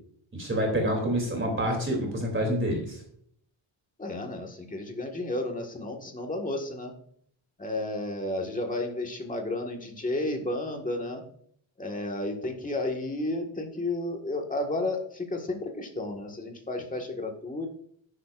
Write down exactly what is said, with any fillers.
A gente vai pegar uma comissão, uma parte, uma porcentagem deles. É, né? Assim que a gente ganha dinheiro, né? Senão, senão dá-se, né? É, a gente já vai investir uma grana em D J, banda, né? É, aí tem que, aí tem que, eu, agora fica sempre a questão, né? Se a gente faz festa gratuita,